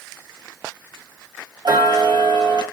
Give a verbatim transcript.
(no speech)